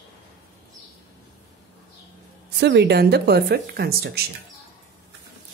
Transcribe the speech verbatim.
So we done the perfect construction.